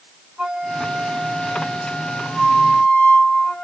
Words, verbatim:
(no speech)